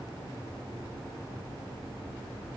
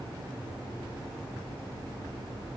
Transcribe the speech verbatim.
(no speech)